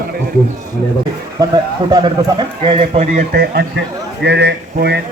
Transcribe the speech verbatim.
കൂട്ടാനെടുത്ത സമയം ഏഴ് പോയിന്റ് എട്ട് അഞ്ച് ഏഴ് പോയിന്റ്